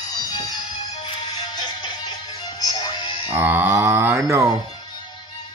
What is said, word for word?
I know.